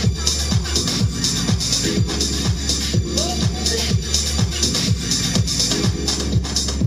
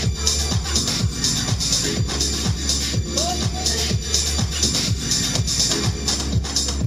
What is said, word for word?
(no speech)